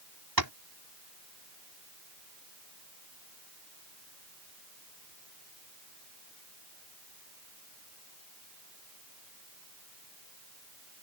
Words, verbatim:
(no speech)